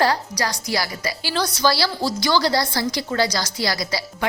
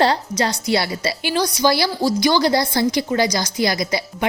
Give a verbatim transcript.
ಜಾಸ್ತಿ ಆಗುತ್ತೆ. ಇನ್ನು ಸ್ವಯಂ ಉದ್ಯೋಗದ ಸಂಖ್ಯೆ ಕೂಡ ಜಾಸ್ತಿ ಆಗುತ್ತೆ.